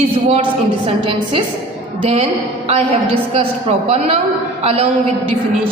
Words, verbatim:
these words in the sentences. Then I have discussed proper noun along with definition.